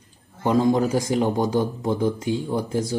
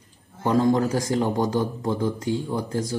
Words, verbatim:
ক নম্বরতে ছিল অবদত বদতি অতেজ